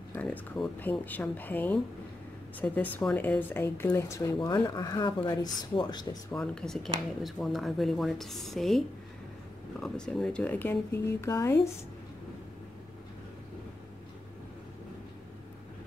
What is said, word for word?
and it's called Pink Champagne. So this one is a glittery one. I have already swatched this one because again it was one that I really wanted to see. But obviously I'm going to do it again for you guys.